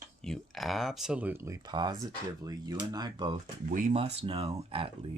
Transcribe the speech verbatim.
You absolutely, positively, you and I both, we must know at least